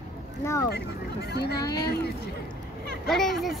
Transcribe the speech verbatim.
No. The sea lion? What is this?